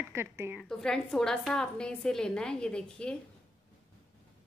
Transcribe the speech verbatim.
करते हैं। तो फ्रेंड्स थोड़ा सा आपने इसे लेना है, ये देखिए